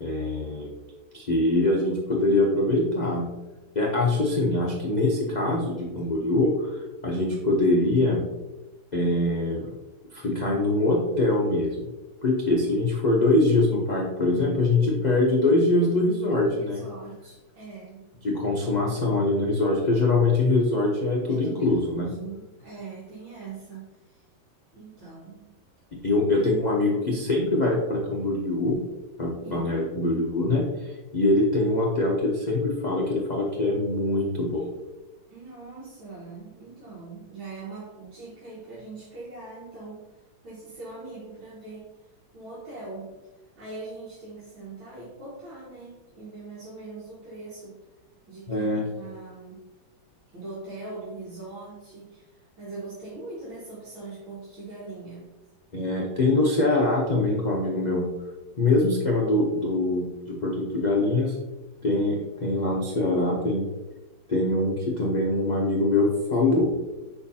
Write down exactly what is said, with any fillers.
que a gente poderia aproveitar. É, acho assim, acho que nesse caso de Camboriú, a gente poderia é, ficar num hotel mesmo. Porque se a gente for dois dias no parque, por exemplo, a gente perde dois dias do resort, né? Resort, é. De consumação ali no resort, porque geralmente em resort é tudo incluso, né? É, tem essa. Então. Eu, eu tenho um amigo que sempre vai para Camboriú, para Balneário Camboriú, né? E ele tem um hotel que ele sempre fala, que ele fala que é muito bom. Nossa, então, já é uma dica aí pra gente pegar, então, com esse seu amigo pra ver um hotel. Aí a gente tem que sentar e cotar, né? E ver mais ou menos o preço de É, cada do hotel, do resort. Mas eu gostei muito dessa opção de Porto de Galinha. é, tem no Ceará também, com um amigo meu, o mesmo esquema do, do, de Porto de Galinhas, tem, tem lá no Ceará, tem, tem um que também um amigo meu falou.